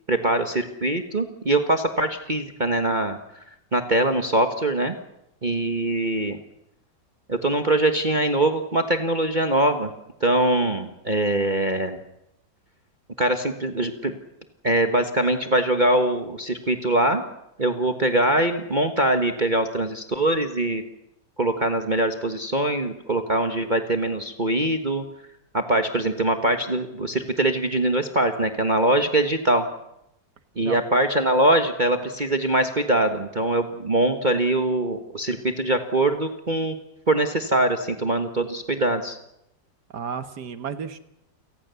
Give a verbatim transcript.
prepara o circuito e eu faço a parte física, né, na, na tela, no software, né? E eu estou num projetinho aí novo com uma tecnologia nova. Então, é, o cara simples, é, basicamente vai jogar o, o circuito lá, eu vou pegar e montar ali, pegar os transistores e colocar nas melhores posições, colocar onde vai ter menos ruído. A parte, por exemplo, tem uma parte do o circuito ele é dividido em duas partes, né, que é analógica e digital. E Não. a parte analógica, ela precisa de mais cuidado. Então eu monto ali o, o circuito de acordo com o que for necessário, assim, tomando todos os cuidados. Ah, sim, mas deixa,